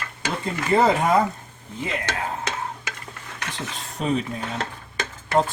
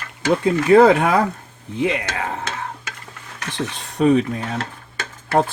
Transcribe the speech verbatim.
Looking good, huh? Yeah. This is food, man. I'll